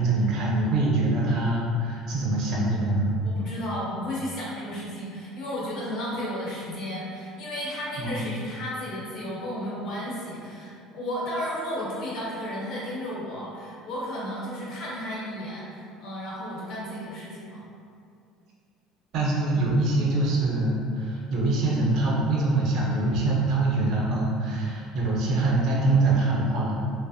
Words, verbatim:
怎么看？你会觉得他是怎么想你的呢？我不知道，我不会去想这个事情，因为我觉得很浪费我的时间。因为他盯着谁是哦，他自己的自由，跟我没有关系。我当然，如果我注意到这个人他在盯着我，我可能就是看他一眼，嗯，然后我就干自己的事情了。但是有一些就是有一些人他不会这么想，有一些人他会觉得，嗯，有其他人在盯着他的话，